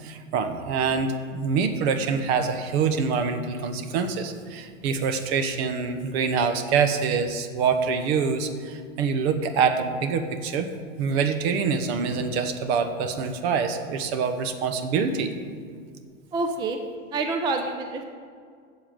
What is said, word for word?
Wrong. And meat production has a huge environmental consequences. Deforestation, greenhouse gases, water use, and you look at the bigger picture, vegetarianism isn't just about personal choice, it's about responsibility. Okay, I don't argue with